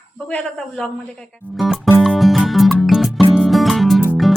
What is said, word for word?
बघूयात आता ब्लॉगमध्ये काय काय.